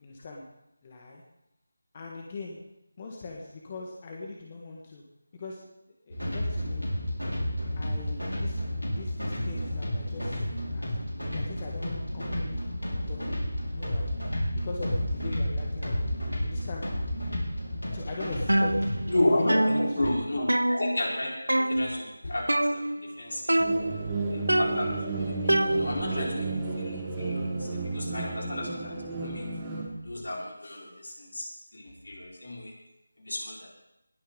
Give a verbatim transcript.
You understand? Lie. And again, most times because I really do not want to, because uh, left to me, I this these these things now that I just said, uh, are things I don't commonly talk. You know why? Because of the way you are reacting right now. You understand? So I don't expect No, I don't think so. No, I think they're trying, I think they're trying to act um, defensive, you know, back and forth. No, I'm not trying to make you feel feel unnecessary because I understand that sometimes it can make those that want to know the things feel inferior. Same way, maybe someone that